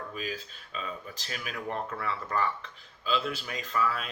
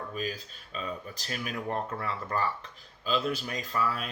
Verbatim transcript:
with uh, a ten minute walk around the block. Others may find